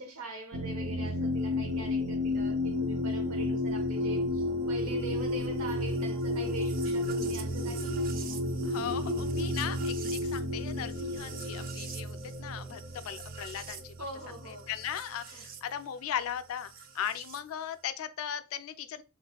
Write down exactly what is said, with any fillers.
त्या शाळेमध्ये वगैरे असं तिला काही कॅरेक्टर दिलं की तुम्ही परंपरेनुसार आपले जे पहिले देवदेवता आहेत त्यांचं काही वेशभूषा करून द्या असं काही? हो हो, मी ना एक एक सांगते, हे नरसिंहांची आपली जी होते ना भक्त प्रल- प्रल्हादांची हो गोष्ट हो सांगते हो. त्यांना. अ, आता मूवी आला होता आणि मग अ, त्याच्यात अ, त्यांनी टीचर